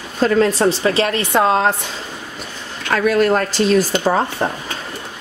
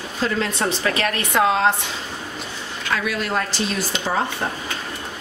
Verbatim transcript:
Put them in some spaghetti sauce. I really like to use the broth though.